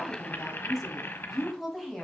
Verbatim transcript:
Without using it, you pull the hair